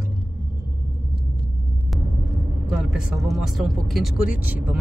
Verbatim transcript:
Agora, pessoal, vou mostrar um pouquinho de Curitiba.